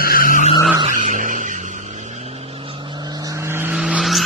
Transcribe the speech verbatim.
(no speech)